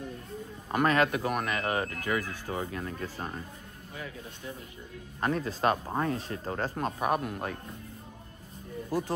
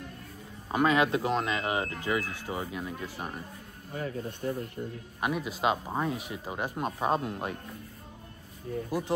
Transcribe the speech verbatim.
I might have to go in that uh, the jersey store again and get something. I gotta get a Steelers jersey. I need to stop buying shit though. That's my problem. Like, yeah. Who told